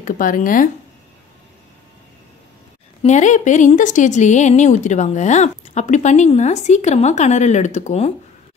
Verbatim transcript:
இருக்கு பாருங்க. நிறைய பேர் இந்த ஸ்டேஜ்லேயே எண்ணெய் ஊற்றிடுவாங்க. அப்படி பண்ணிங்கன்னா சீக்கிரமாக கனரல் எடுத்துக்கும்.